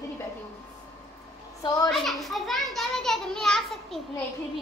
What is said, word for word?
फिर बैठी हूँ। सॉरी। अजान चला जाए तो मैं आ सकती हूँ? नहीं फिर भी